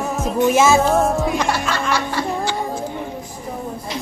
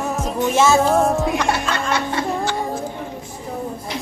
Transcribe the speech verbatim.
sibuyas.